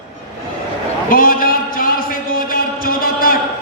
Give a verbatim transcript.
दो हजार चार से दो हजार चौदह तक